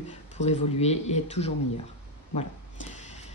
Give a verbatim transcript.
pour évoluer et être toujours meilleur. Voilà.